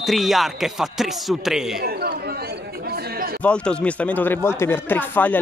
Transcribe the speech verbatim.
Triarca e fa tre su tre. Volta o smistamento tre volte per tre falli